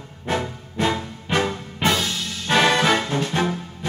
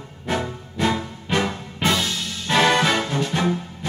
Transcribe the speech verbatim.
(no speech)